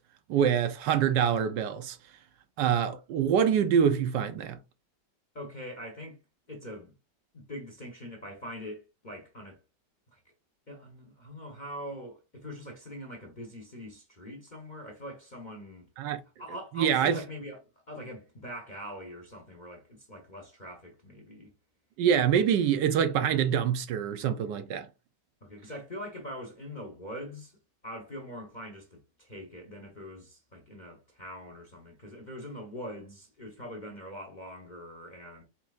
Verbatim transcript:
with one hundred dollar bills. Uh, what do you do if you find that? Okay, I think it's a big distinction if I find it like on a like yeah, I don't know how if it was just like sitting in like a busy city street somewhere. I feel like someone I, I'll, I'll yeah, say like I've maybe a, a- like a back alley or something where like it's like less trafficked maybe. yeah, maybe it's like behind a dumpster or something like that. Okay, because I feel like if I was in the woods, I would feel more inclined just to take it than if it was like in a town or something. Because if it was in the woods, it was probably been there a lot longer, and